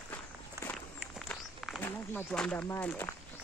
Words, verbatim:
lazima tuandamane.